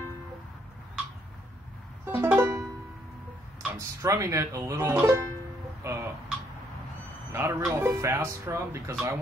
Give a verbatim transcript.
I'm strumming it a little, uh, not a real fast strum because I want